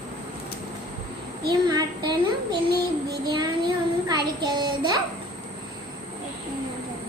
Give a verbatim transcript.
ഈ മട്ടനും പിന്നെ ഈ ബിരിയാണിയും ഒന്നും കഴിക്കരുത്.